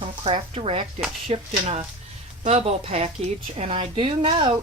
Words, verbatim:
from Craft Direct. It's shipped in a bubble package, and I do note